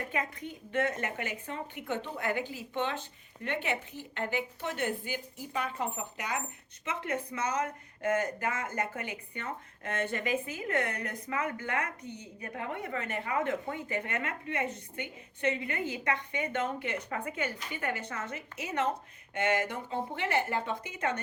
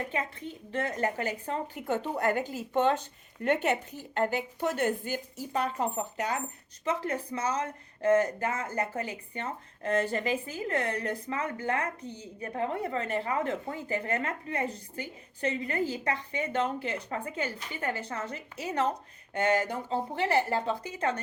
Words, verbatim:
capri de la collection Tricoto avec les poches. Le capri avec pas de zip, hyper confortable. Je porte le small euh, dans la collection. Euh, J'avais essayé le, le small blanc, puis d'après moi, il y avait une erreur de point. Il était vraiment plus ajusté. Celui-là, il est parfait. Donc, je pensais que le fit avait changé. Et non. Euh, donc, on pourrait la, la porter étant donné